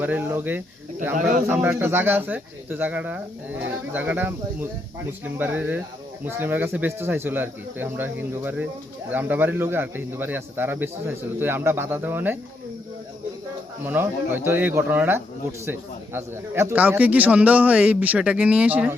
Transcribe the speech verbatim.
বাড়ির লগে আমরা আমরা একটা জায়গা আছে, তো জায়গাটা জায়গাটা মুসলিম বাড়ির মুসলিমের কাছে বেচতে চাইছিল আর কি। তো আমরা হিন্দু বাড়ি আমরা বাড়ির লোকে আর একটা হিন্দু বাড়ি আছে, তারা বেচতে চাইছিল। তো আমরা বাধা দেওয়া নেই, মনে হয়তো এই ঘটনাটা ঘটছে। কাউকে কি সন্দেহ হয় এই বিষয়টাকে নিয়ে এসে?